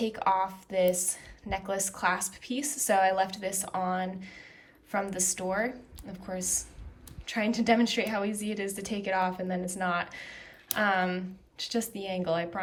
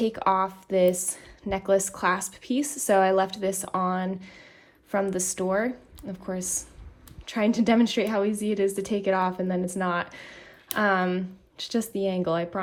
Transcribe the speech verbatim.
take off this necklace clasp piece, so I left this on from the store. Of course, trying to demonstrate how easy it is to take it off, and then it's not. Um, it's just the angle, I promise.